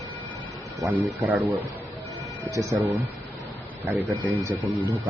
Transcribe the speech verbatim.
वाल्मी कराडवर त्याचे सर्व कार्यकर्त्यांच्याकडून धोका